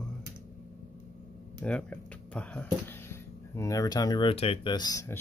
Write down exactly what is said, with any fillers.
Yep, got, and every time you rotate this, it